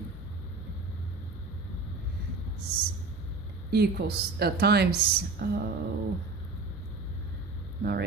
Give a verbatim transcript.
equals uh, times, oh, not really.